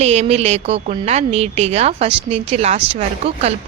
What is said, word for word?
ఏమీ లేకోకుండా నీట్గా ఫస్ట్ నుంచి లాస్ట్ వరకు కలుపు